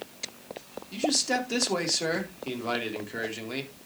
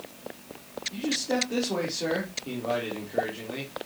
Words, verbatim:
You just step this way, sir, he invited encouragingly.